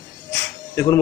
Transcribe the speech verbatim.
দেখুন